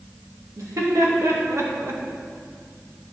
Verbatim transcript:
(no speech)